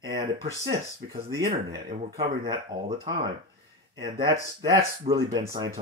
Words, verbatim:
And it persists because of the internet, and we're covering that all the time. And that's that's really been Scientology.